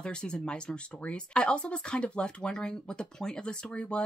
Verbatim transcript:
other Susan Meisner stories. I also was kind of left wondering what the point of the story was.